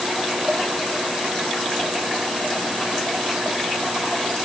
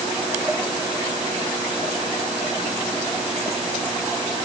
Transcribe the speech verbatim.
(no speech)